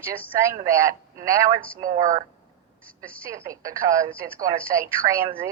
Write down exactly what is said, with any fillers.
just saying that, now it's more specific because it's going to say transition